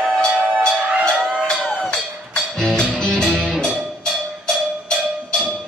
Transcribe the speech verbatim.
(no speech)